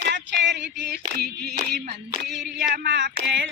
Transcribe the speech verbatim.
છે રીતિ શ્રીજી મંદિરિયામાં પહેલા